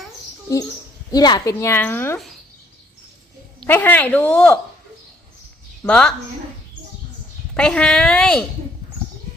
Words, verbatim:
อีอีหล่าเป็นยังไปหายลูกบ่ไปหาย